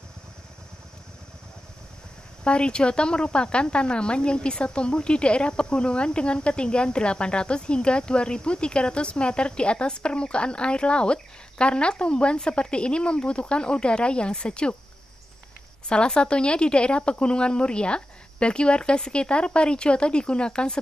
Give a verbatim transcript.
Parijata merupakan tanaman yang bisa tumbuh di daerah pegunungan dengan ketinggian delapan ratus hingga dua ribu tiga ratus meter di atas permukaan air laut karena tumbuhan seperti ini membutuhkan udara yang sejuk. Salah satunya di daerah Pegunungan Muria, bagi warga sekitar parijata digunakan sebagai